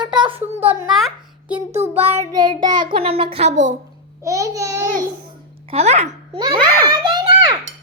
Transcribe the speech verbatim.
এতটাও সুন্দর না, কিন্তু বাট এটা এখন আমরা খাবো। এই যে খাবা না না